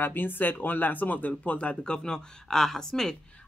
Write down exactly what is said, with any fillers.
are being said online, some of the reports that the governor uh, has made.